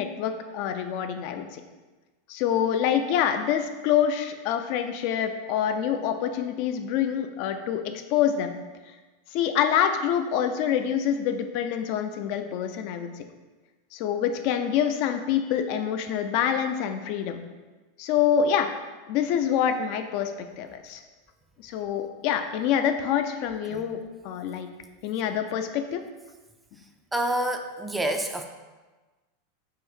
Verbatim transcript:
network uh, rewarding, I would say. So, like, yeah, this close uh, friendship or new opportunities bring uh, to expose them. See, a large group also reduces the dependence on single person, I would say. So, which can give some people emotional balance and freedom. So, yeah, this is what my perspective is. So, yeah, any other thoughts from you, uh, like any other perspective? Uh, yes, of